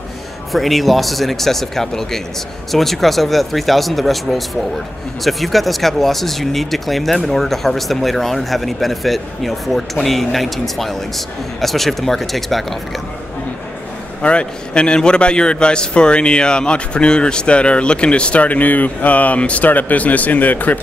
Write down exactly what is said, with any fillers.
for any losses in excess of capital gains. So once you cross over that three thousand, the rest rolls forward. Mm-hmm. So if you've got those capital losses, you need to claim them in order to harvest them later on and have any benefit, you know, for twenty nineteen's filings, mm-hmm. especially if the market takes back off again. Mm-hmm. All right. And and what about your advice for any um, entrepreneurs that are looking to start a new um, startup business in the crypto